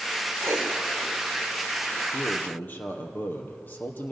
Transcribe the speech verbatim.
Here again Shah abode, Sultan